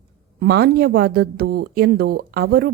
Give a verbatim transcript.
ಮಾನ್ಯವಾದದ್ದು ಎಂದು ಅವರು